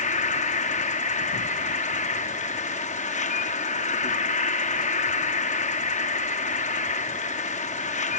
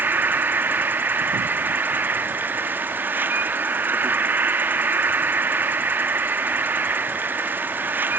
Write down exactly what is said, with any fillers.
(no speech)